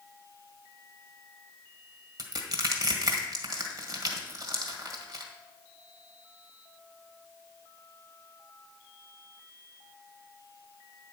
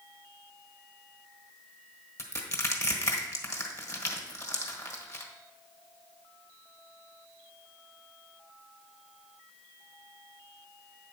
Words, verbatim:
(no speech)